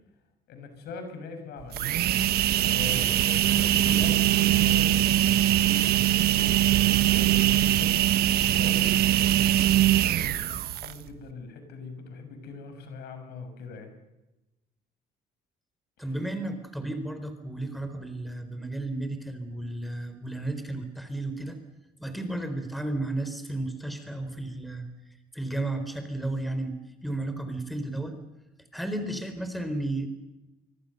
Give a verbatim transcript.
انك تشتغل كيميائي في معمل. جدا للحته دي، كنت بحب الكيمياء وانا في ثانويه عامه وكده يعني. طب بما انك طبيب برضك وليك علاقه بال- بمجال الميديكال وال- والاناليتيكال والتحليل وكده، واكيد برضك بتتعامل مع ناس في المستشفى او في ال- في الجامعه بشكل دوري، يعني ليهم علاقه بالفيلد دوت. هل انت شايف مثلا ان